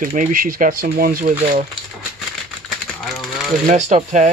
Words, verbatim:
Because maybe she's got some ones with uh, I don't know, with messed up tags.